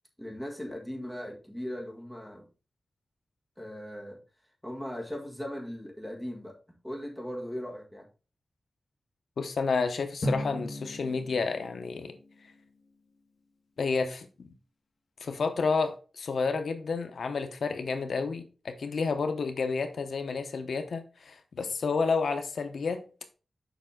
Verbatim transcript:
للناس القديمة الكبيرة اللي هم آه هم شافوا الزمن ال- القديم بقى. قول لي انت برضو ايه رأيك يعني. بص، انا شايف الصراحه ان السوشيال ميديا يعني هي في في فتره صغيره جدا عملت فرق جامد قوي. اكيد ليها برضو ايجابياتها زي ما ليها سلبياتها، بس هو لو على السلبيات